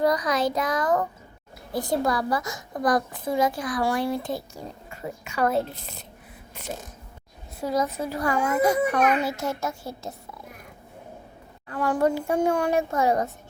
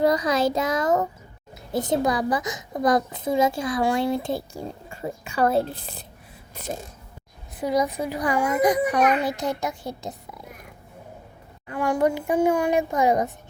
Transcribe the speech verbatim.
सूरा हाय দাও এসে বাবা বাবা সুরাকে হাওয়ায় মিঠাই কিনে খাওয়াই দিচ্ছে সুরা শুধু আমার হাওয়া মিঠাইটা খেতে চায় আমার বোনকে আমি অনেক ভালোবাসি